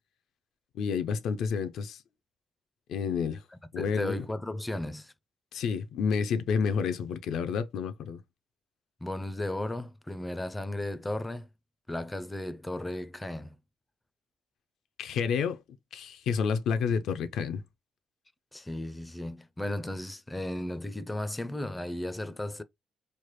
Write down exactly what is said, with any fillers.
Uy, hay bastantes eventos en el Bueno, te, te doy juego. cuatro opciones. Sí, me sirve mejor eso porque la verdad no me acuerdo. Bonus de oro, primera sangre de torre, placas de torre caen. Creo que son las placas de Torrecan. Sí, sí, sí. Bueno, entonces eh, no te quito más tiempo, ahí acertaste.